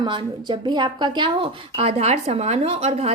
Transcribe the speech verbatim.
समान हो। जब भी आपका क्या हो, आधार समान हो और घात